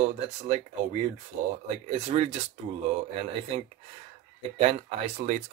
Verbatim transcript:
So that's like a weird flaw. Like, it's really just too low, and I think it kind of isolates